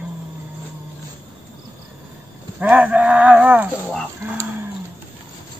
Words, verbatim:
Wow.